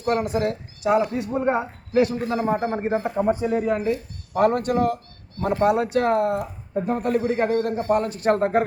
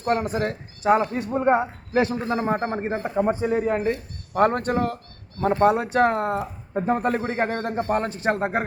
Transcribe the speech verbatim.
చేసుకోవాలన్నా సరే చాలా పీస్ఫుల్గా ప్లేస్ ఉంటుందన్నమాట. మనకి ఇదంతా కమర్షియల్ ఏరియా అండి. పాల్వంచలో మన పాల్వంచ పెద్దమ్మ తల్లి గుడికి అదేవిధంగా పాల్వంచకి చాలా దగ్గర